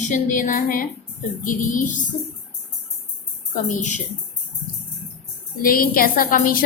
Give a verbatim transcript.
commission देना है तो गिरीश कमीशन, लेकिन कैसा कमीशन